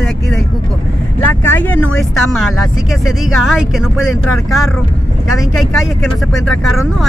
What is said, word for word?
De aquí del Cuco. La calle no está mala, así que se diga, ay, que no puede entrar carro. Ya ven que hay calles que no se puede entrar carro. No,